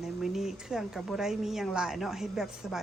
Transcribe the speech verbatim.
ในมื้อนี้เครื่องกับบ่ได้มีอย่างหลายเนาะเฮ็ดแบบ